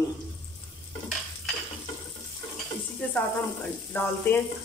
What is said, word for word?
इसी के साथ हम डालते हैं